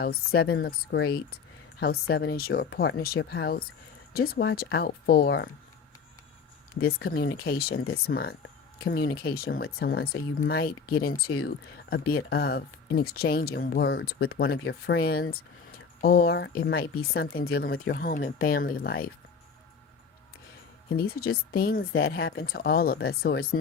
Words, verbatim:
House seven looks great. House seven is your partnership house. Just watch out for this communication this month. Communication with someone. So you might get into a bit of an exchange in words with one of your friends, or it might be something dealing with your home and family life. And these are just things that happen to all of us. So it's